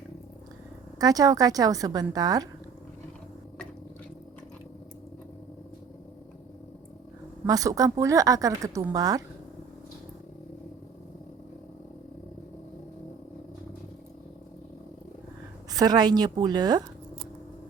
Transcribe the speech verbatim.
Kacau-kacau sebentar. Masukkan pula akar ketumbar. Serainya pula.